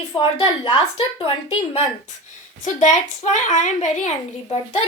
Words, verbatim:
for the last twenty months. So that's why I am very angry. But the